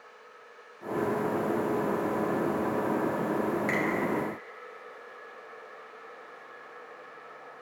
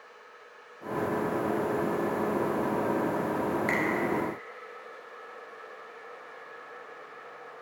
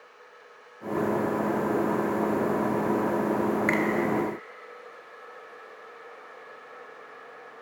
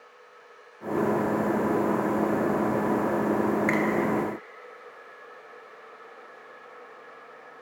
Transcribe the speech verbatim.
(no speech)